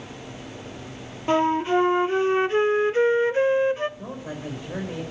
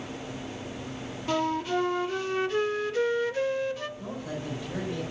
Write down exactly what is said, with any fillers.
Looks like the journey